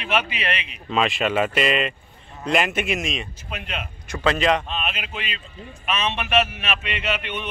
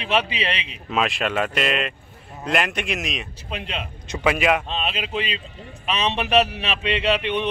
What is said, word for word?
वादी आएगी माशाल्लाह। ते लेंथ कितनी है? छप्पन छप्पन। हाँ, अगर कोई आम बंदा नापेगा तो